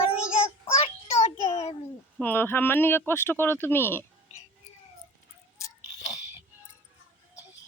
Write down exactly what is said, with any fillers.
ও আমার নিকে কষ্ট করো তুমি।